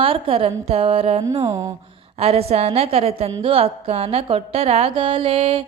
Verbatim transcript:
ಮಾರ್ಕರಂಥವರನ್ನು ಅರಸನ ಕರೆತಂದು ಅಕ್ಕನ ಕೊಟ್ಟರಾಗಲೇ